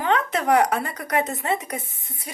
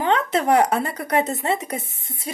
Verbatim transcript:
матовая, она какая-то, знаете, такая со